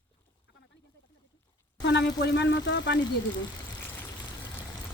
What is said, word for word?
এখন আমি পরিমাণ মতো পানি দিয়ে দেবো।